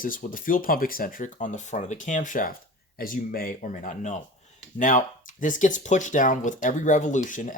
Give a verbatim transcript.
with the fuel pump eccentric on the front of the camshaft, as you may or may not know. Now, this gets pushed down with every revolution